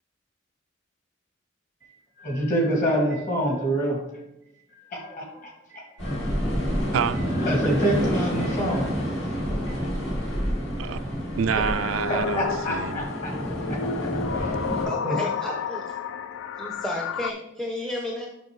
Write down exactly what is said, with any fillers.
Could you take us out on this phone, Terrell? Huh? I said, take us out on this phone. Uh, nah, I don't see. I'm sorry. Can Can you hear me now?